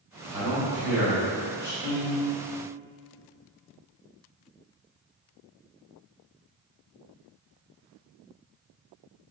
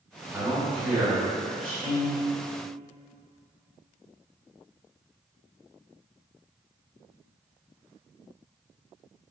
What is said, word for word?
I don't fear shame.